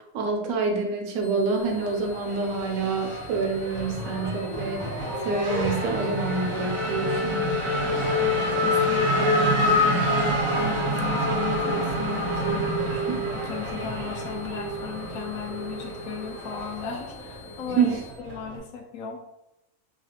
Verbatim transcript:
altı ay dene, çabala. Hani, o zaman da hâlâ öğrenememişsen çok ve sevememişsen o zaman da bırak diye düşünüyorum. Kesinlikle öyle. Yani, hani, bizim kimyamızın etkileyeceğini düşünüyorum. Tüm kızlar bir ay sonra mükemmel bir vücut görüyor falan der ama öyle bir şey maalesef yok.